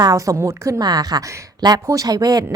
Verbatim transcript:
ดาวสมมุติขึ้นมาค่ะและผู้ใช้เวท